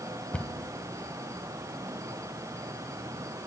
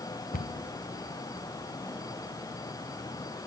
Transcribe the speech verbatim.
(no speech)